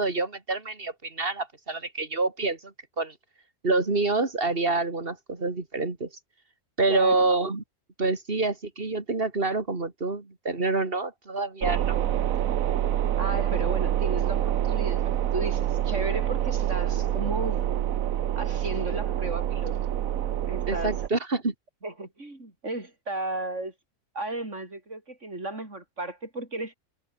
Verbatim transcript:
yo meterme ni opinar, a pesar de que yo pienso que con los míos haría algunas cosas diferentes. Claro. Pero, pues sí, así que yo tenga claro como tú, tener o no, todavía no. Ay, pero bueno, tienes la oportunidad, tú dices, chévere porque estás como haciendo la prueba piloto. Estás, Exacto. estás, además yo creo que tienes la mejor parte porque eres